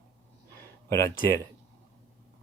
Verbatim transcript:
But I did it.